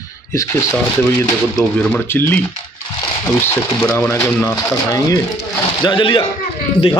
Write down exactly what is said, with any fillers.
इसके साथ है भाई ये देखो दो विरमर चिल्ली। अब इससे बना बना के हम नाश्ता खाएंगे। जा जल्दी जा दिखा।